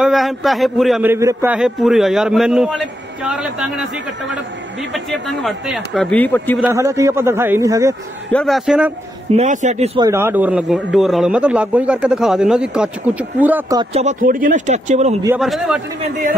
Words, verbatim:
पैसे पूरे आ मेरे वीरे, पैसे पूरे आ यार। मैनू चार वाले पतंग ने ਅਸੀਂ ਘੱਟੋ ਘੱਟ बीस पच्चीस पतंग ਵੜਤੇ ਆ। बीस पच्चीस पतंग ਹਾਲੇ ਕਈ ਆਪਾਂ ਦਿਖਾਏ ਨਹੀਂ ਹੈਗੇ ਯਾਰ। ਵੈਸੇ ਨਾ मैं सैटिस्फाइड हाँ डोर लगो डोर नालों। मैं तो लागों ही करके दिखा देना कि कच कुछ पूरा कच आ थोड़ी जी ना स्ट्रैचेबल होंगी है पर